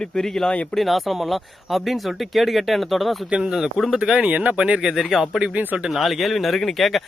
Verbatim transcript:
பிரிக்கலாம், எப்படி நாசனம் பண்ணலாம் அப்படின்னு சொல்லிட்டு கேடு கேட்ட எண்ணத்தோட தான் சுற்றி இருந்த அந்த குடும்பத்துக்காக நீ என்ன பண்ணியிருக்க தெரியும் அப்படி இப்படின்னு சொல்லிட்டு நாலு கேள்வி நறுக்குன்னு கேட்க